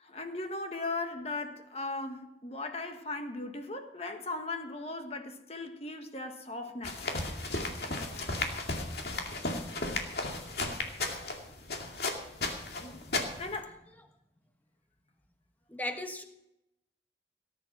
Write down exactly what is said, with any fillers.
And you know, dear, that uh, what I find beautiful when someone grows but still keeps their softness. And uh, that is